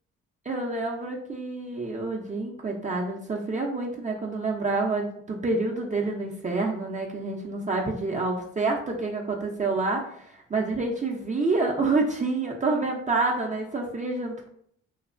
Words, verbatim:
Eu lembro que o Jim, coitado, sofria muito, né? Quando lembrava do período dele no inferno, né? Que a gente não sabe de ao certo o que que aconteceu lá, mas a gente via o Jim atormentado, né? E sofria junto.